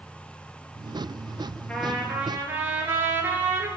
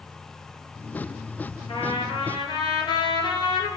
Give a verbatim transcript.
(no speech)